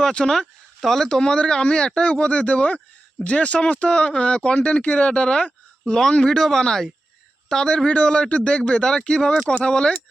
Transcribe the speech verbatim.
পারছো না, তাহলে তোমাদেরকে আমি একটাই উপদেশ দেব, যে সমস্ত কন্টেন্ট ক্রিয়েটাররা লং ভিডিও বানায় তাদের ভিডিওগুলো একটু দেখবে, তারা কিভাবে কথা বলে